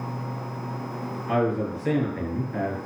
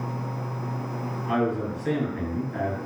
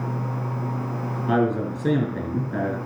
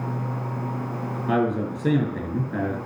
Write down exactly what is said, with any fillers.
I was of the same opinion as